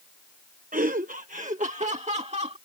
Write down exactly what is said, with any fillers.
(no speech)